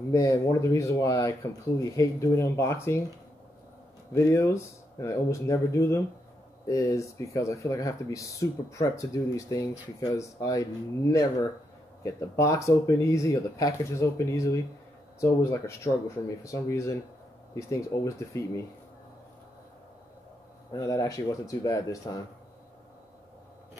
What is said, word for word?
Man, one of the reasons why I completely hate doing unboxing videos, and I almost never do them, is because I feel like I have to be super prepped to do these things, because I never get the box open easy or the packages open easily. It's always like a struggle for me. For some reason, these things always defeat me. I know that actually wasn't too bad this time.